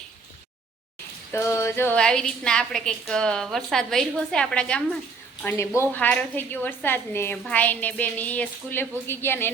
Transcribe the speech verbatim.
તો જો આવી રીતના આપણે કંઈક વરસાદ વર્યો છે આપણા ગામમાં અને બહુ સારો થઈ ગયો વરસાદ ને ભાઈ ને બેન એ સ્કૂલે પૂગી ગયા ને